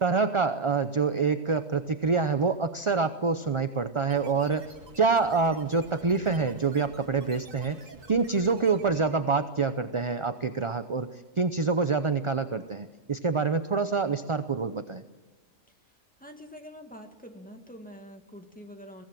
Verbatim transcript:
तरह का अ, जो एक प्रतिक्रिया है वो अक्सर आपको सुनाई पड़ता है? और क्या अ, जो तकलीफ़ें हैं, जो भी आप कपड़े बेचते हैं, किन चीज़ों के ऊपर ज़्यादा बात किया करते हैं आपके ग्राहक और किन चीज़ों को ज़्यादा निकाला करते हैं? इसके बारे में थोड़ा-सा विस्तार पूर्वक बताएँ। हाँ, जैसे अगर मैं बात करूँ ना तो मैं कुर्ती वग़ैरह